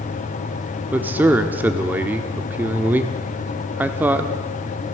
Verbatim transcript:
"But sir," said the lady, appealingly, "I thought..."